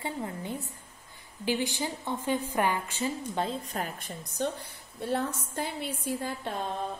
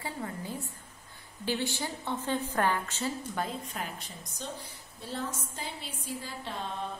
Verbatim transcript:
Second one is division of a fraction by fraction. So last time we see that uh,